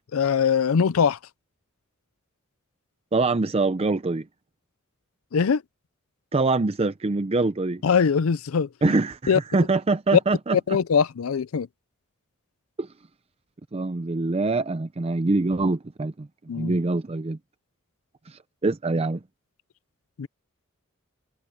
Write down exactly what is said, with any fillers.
آه نقطة واحدة. طبعا بسبب جلطة دي. ايه؟ طبعا بسبب كلمة جلطة دي. ايوه بالظبط. يا- يا نقطة واحدة، ايوه. قسما بالله انا كان هيجيلي جلطة ساعتها، كان هيجيلي جلطة بجد. اسأل يا عم.